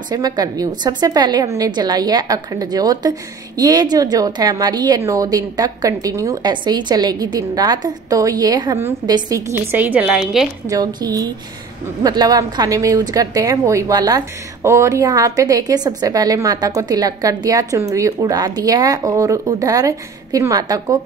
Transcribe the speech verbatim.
से मैं कर रही हूँ। सबसे पहले हमने जलाई है अखंड ज्योत। ये जो ज्योत है हमारी ये नौ दिन तक कंटिन्यू ऐसे ही चलेगी दिन रात। तो ये हम देसी घी से ही जलाएंगे, जो घी मतलब हम खाने में यूज करते हैं वही वाला। और यहाँ पे देखिए सबसे पहले माता को तिलक कर दिया, चुनरी उड़ा दिया है और उधर फिर माता को